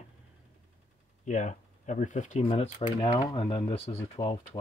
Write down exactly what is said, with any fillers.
yeah, every fifteen minutes right now, and then this is a twelve twelve.